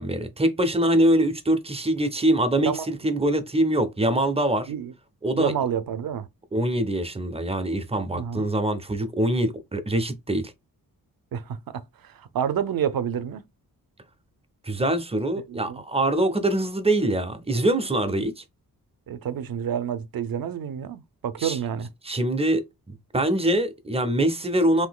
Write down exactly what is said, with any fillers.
beri. Tek başına hani öyle üç dört kişiyi geçeyim, adam Yamal, eksilteyim, gol atayım yok. Yamal da var. O da Yamal yapar değil mi? on yedi yaşında. Yani İrfan baktığın Aha. zaman çocuk on yedi, reşit değil. Arda bunu yapabilir mi? Güzel soru. Ya Arda o kadar hızlı değil ya. İzliyor musun Arda'yı hiç? E, tabii şimdi Real Madrid'de izlemez miyim ya? Bakıyorum Ş- yani. Şimdi bence ya Messi ve Ronaldo